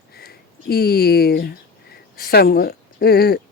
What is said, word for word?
і сам